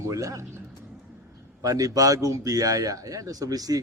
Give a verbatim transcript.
mula. Panibagong biyaya. Ayan, sumisigaw.